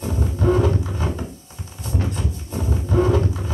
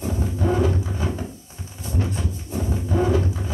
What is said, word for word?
(no speech)